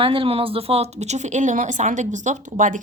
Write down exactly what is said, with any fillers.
عن المنظفات بتشوفي ايه اللي ناقص عندك بالظبط، وبعد